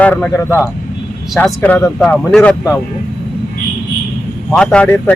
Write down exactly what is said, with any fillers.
ನಗರದ ಶಾಸಕರಾದಂಥ ಮುನಿರತ್ನ ಅವರು ಮಾತಾಡಿರ್ತಕ್ಕಂಥ